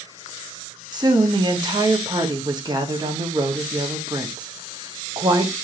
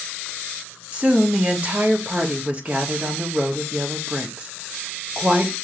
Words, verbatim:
Soon the entire party was gathered on the road of yellow bricks, quite